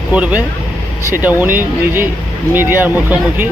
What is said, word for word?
করবে সেটা উনি নিজেই মিডিয়ার মুখোমুখি